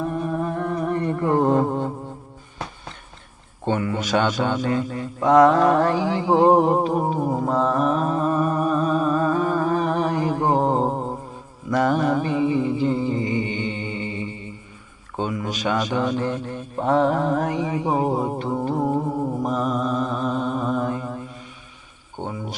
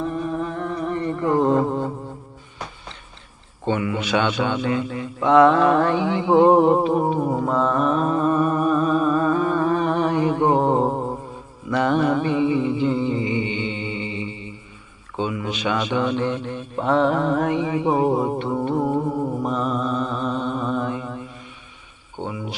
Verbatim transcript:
গো কোন সাধনে পাইব তোমায় গো নবীজি কোন সাধনে পাইব তোমায় কোন